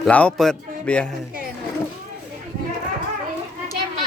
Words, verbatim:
เราเปิดเบียร์ให้